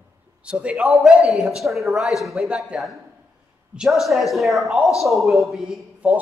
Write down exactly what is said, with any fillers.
So they already have started arising way back then, just as there also will be false